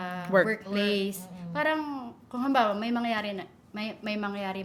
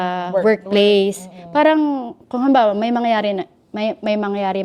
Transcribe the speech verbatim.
uh, workplace. Parang kung halimbawa may mangyayari na may may mangyayari